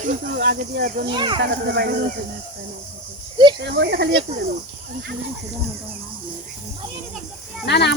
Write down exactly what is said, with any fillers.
কিন্তু আগে দিয়ে জমি টাকা দিতে পাইনি সেটা হয়ে খালি একটু না না